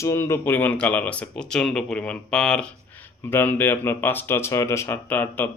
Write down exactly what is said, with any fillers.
প্রচণ্ড পরিমাণ কালার আছে, প্রচণ্ড পরিমাণ। পার ব্র্যান্ডে আপনার পাঁচটা ছয়টা সাতটা আটটা